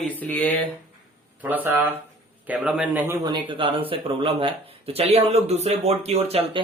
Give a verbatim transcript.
इसलिए थोड़ा सा कैमरामैन नहीं होने के कारण से प्रॉब्लम है। तो चलिए हम लोग दूसरे बोर्ड की ओर चलते हैं।